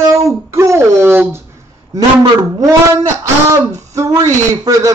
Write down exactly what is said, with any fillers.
Gold, numbered one of three for the